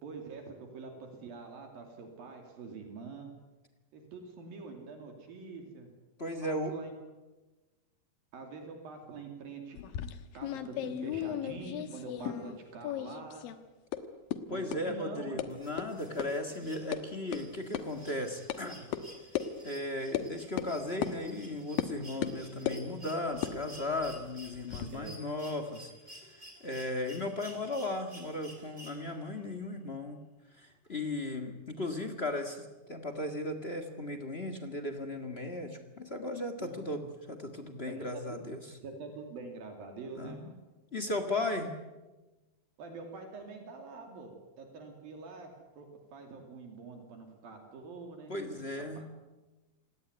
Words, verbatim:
Pois essa que eu fui lá passear lá, tá seu pai, suas irmãs. Eles tudo sumiu, ainda dá notícia. Pois é, o... Em... Às vezes eu passo lá em frente. Uma pergunta egípcia. Pois é, Rodrigo. Nada, cara. É, assim, é que o que, que acontece? É, desde que eu casei, né, e outros irmãos mesmo também mudaram, se casaram, minhas irmãs mais novas. É, e meu pai mora lá, mora com a minha mãe e nenhum irmão. E, inclusive, cara, esse tempo atrás ele até ficou meio doente, andei levando ele no médico, mas agora já tá tudo, já tá tudo bem, graças a Deus. Já tá tudo bem, graças a Deus, ah. né? E seu pai? Ué, meu pai também tá lá, pô. Tá tranquilo lá, faz algum embondo pra não ficar à toa, né? Pois é.